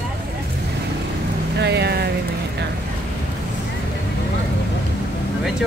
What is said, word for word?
Oh ya, ini.